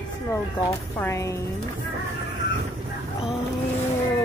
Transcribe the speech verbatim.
Little golf frames. Oh.